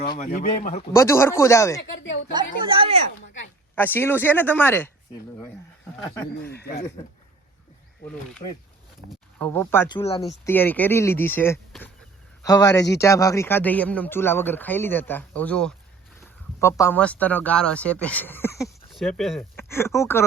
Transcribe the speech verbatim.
બધું હરખું જ આવે આ સીલું છે ને તમારે પપ્પા ચૂલાની તૈયારી કરી લીધી છે સવારે જે ચા ભાખરી ખાધી એમને ચૂલા વગર ખાઈ લીધા હતા હવે જો પપ્પા મસ્ત નો ગારો શેપે છે શેપે છે શું કરો